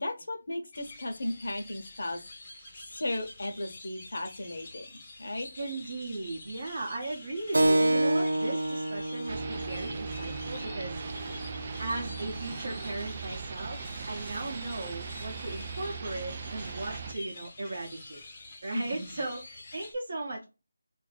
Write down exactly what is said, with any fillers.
That's what makes discussing parenting styles so endlessly fascinating, right? Indeed. Yeah, I agree with you. And you know what? This discussion has been very insightful because as a future parent myself, I now know what to incorporate and what to, you know, eradicate. Right? So thank you so much.